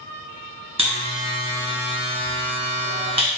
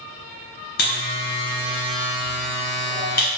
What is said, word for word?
(no speech)